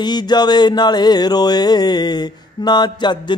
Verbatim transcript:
जावे नाले रोए ना चज